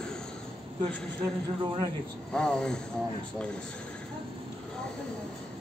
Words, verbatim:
Görüşmüşlerin ruhuna gitsin. Amin, amin, sağ olasın.